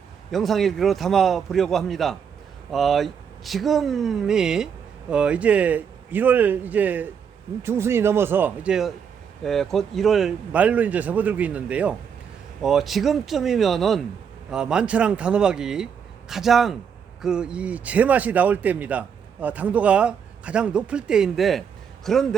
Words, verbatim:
영상 일기로 담아 보려고 합니다. 어, 지금이 어, 이제 일월 이제 중순이 넘어서 이제 에, 곧 일월 말로 이제 접어들고 있는데요. 어, 지금쯤이면은 어, 만차랑 단호박이 가장 그 이 제맛이 나올 때입니다. 어, 당도가 가장 높을 때인데, 그런데